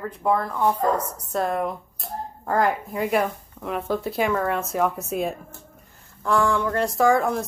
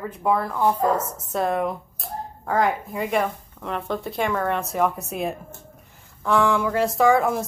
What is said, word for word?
Average Barn office. So, all right, here we go. I'm going to flip the camera around so y'all can see it. Um, we're going to start on this